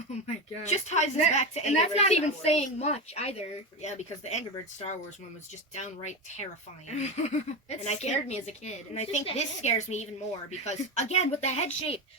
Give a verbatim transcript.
Oh my god. Just ties us that, back to Angry Birds. And that's not even saying much either. Yeah, because the Angry Birds Star Wars one was just downright terrifying. It and scared I think, me as a kid. And I think this scares me even more because, again, with the head shape,